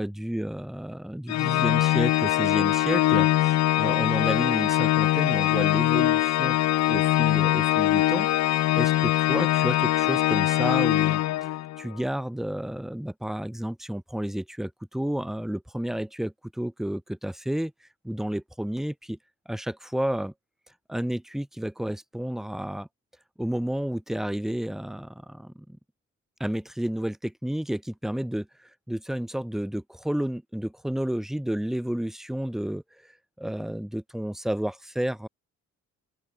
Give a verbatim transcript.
du, heu, du dix-huitième siècle au seizième siècle, heu, on en aligne une cinquantaine et on voit l'évolution au fil au fil du temps. Est-ce que toi, tu as quelque chose comme ça où tu gardes, heu, bah, par exemple, si on prend les étuis à couteau, heu, le premier étui à couteau que que tu as fait ou dans les premiers, puis à chaque fois, heu, un étui qui va correspondre à au moment où tu es arrivé à, mmh, à maîtriser de nouvelles techniques et qui te permettent de de te faire une sorte de de chrolone de chronologie de l'évolution de, heu, de ton savoir-faire?